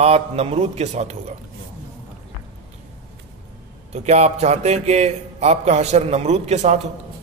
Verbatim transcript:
साथ नमरूद के साथ होगा। तो क्या आप चाहते हैं कि आपका हशर नमरूद के साथ हो?